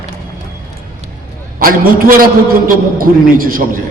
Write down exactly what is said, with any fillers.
আজ মতুয়ারা পর্যন্ত মুখ ঘুরিয়ে নিয়েছে সব জায়গায়।